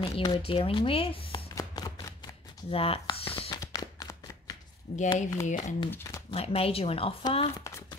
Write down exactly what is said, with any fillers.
that you were dealing with that gave you and like made you an offer